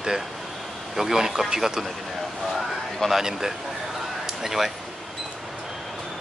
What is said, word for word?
네, 여기 오니까 비가 또 내리네요. 아, 이건 아닌데. Anyway